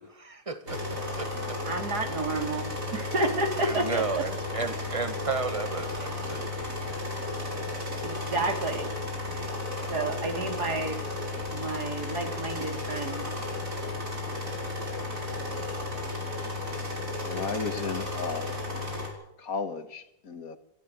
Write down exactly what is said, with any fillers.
I'm not normal. I know, and, and, and proud of it. Exactly. So I need my my like-minded friends. When I was in uh, college in the